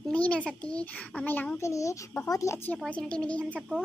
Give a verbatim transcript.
नहीं मिल सकती। महिलाओं के लिए बहुत ही अच्छी अपॉर्चुनिटी मिली हम सबको।